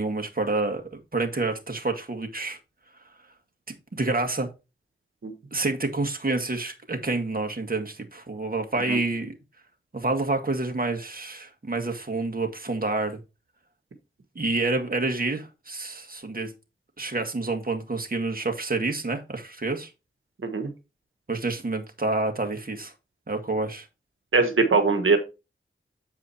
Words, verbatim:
Umas para, para integrar transportes públicos tipo, de graça, sem ter consequências a quem de nós, entendes? Tipo, vai, vai levar coisas mais, mais a fundo, aprofundar. E era, era giro se, se um dia chegássemos a um ponto de conseguirmos oferecer isso, né, aos portugueses. Uhum. Mas neste momento está tá difícil, é o que eu acho. Deve ter para algum dia.